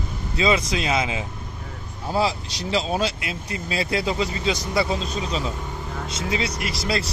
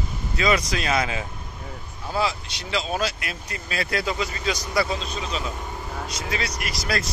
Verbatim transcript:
Diyorsun yani. Evet. Ama şimdi onu M T dokuz videosunda konuşuruz onu. Yani. Şimdi biz X-Max